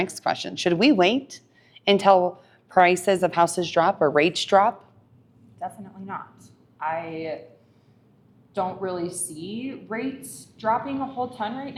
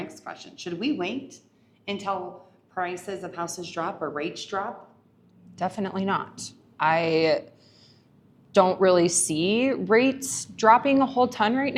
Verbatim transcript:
Next question, should we wait until prices of houses drop or rates drop? Definitely not. I don't really see rates dropping a whole ton right now.